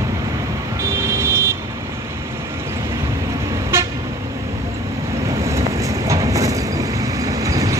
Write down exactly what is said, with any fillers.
(no speech)